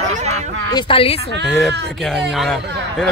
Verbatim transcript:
¿Y está listo? Mire, pequeña señora. Mire.